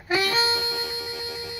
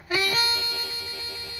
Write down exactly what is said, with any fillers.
(no speech)